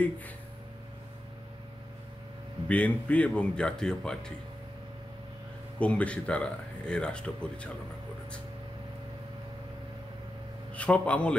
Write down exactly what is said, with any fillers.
BNP এবং জাতীয় party কম বেশি তারা এই রাষ্ট্র পরিচালনা করেছে সব আমলে।